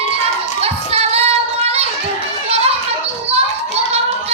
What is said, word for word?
Wassalamualaikum warahmatullahi wabarakatuh.